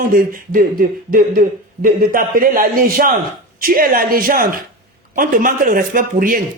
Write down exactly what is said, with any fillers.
De, de, de, de, de, de, de t'appeler la légende. Tu es la légende. On te manque le respect pour rien.